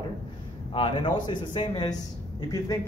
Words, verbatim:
Uh, and also it's the same as if you think